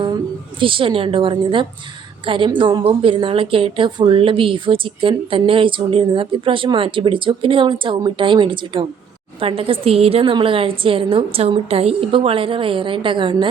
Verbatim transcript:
Fish തന്നെയാണ് പറഞ്ഞത്. കാര്യം നോമ്പും പെരുന്നാളൊക്കെ ആയിട്ട് ഫുള്ള് ബീഫ് ചിക്കൻ തന്നെ കഴിച്ചുകൊണ്ടിരുന്നത്. അപ്പോൾ ഇപ്രാവശ്യം മാറ്റി പിടിച്ചു. പിന്നെ നമ്മൾ ചൗമിഠായി മേടിച്ചിട്ടോ. പണ്ടൊക്കെ സ്ഥിരം നമ്മൾ കഴിച്ചായിരുന്നു ചൗമിഠായി. ഇപ്പോൾ വളരെ റെയറായിട്ടാണ് കാണുന്നത്.